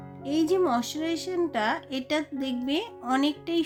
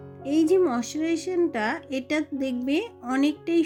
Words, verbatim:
এই যে ময়শ্চারাইজেশনটা, এটা দেখবে অনেকটাই